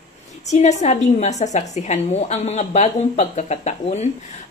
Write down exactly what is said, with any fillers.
Sinasabing masasaksihan mo ang mga bagong pagkakataon